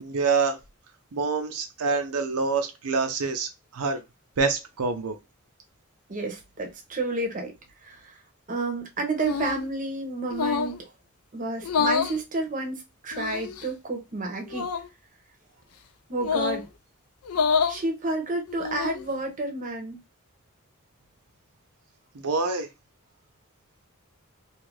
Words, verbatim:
Yeah, moms and the lost glasses are best combo. Yes, that's truly right. Um, another Mom, family moment mom, was my mom, sister once tried to cook Maggie. mom, Oh god, mom, mom, she forgot to add mom. water, man. Why?